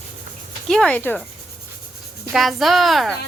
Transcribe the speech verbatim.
কি হয় এইটো? গাজৰ।